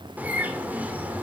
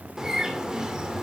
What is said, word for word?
(no speech)